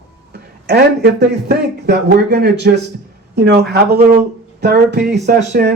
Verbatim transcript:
And if they think that we're going to just, you know, have a little therapy session